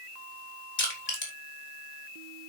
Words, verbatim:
(no speech)